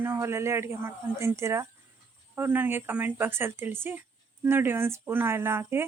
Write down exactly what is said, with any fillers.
ಇನ್ನೂ ಹೊಲಲ್ಲೇ ಅಡುಗೆ ಮಾಡ್ಕೊಂಡು ತಿಂತೀರಾ ಅವ್ರು ನನಗೆ ಕಮೆಂಟ್ ಬಾಕ್ಸಲ್ಲಿ ತಿಳಿಸಿ. ನೋಡಿ ಒಂದು ಸ್ಪೂನ್ ಆಯಿಲ್ ಹಾಕಿ